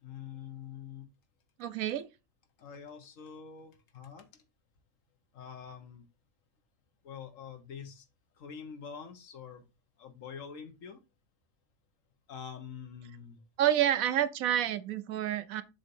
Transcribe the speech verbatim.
Mm, Okay. I also have um, well uh, these clean balance or a boy Olympio. Um, Oh yeah, I have tried before. Um,